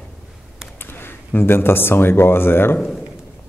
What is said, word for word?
Indentação é igual a zero.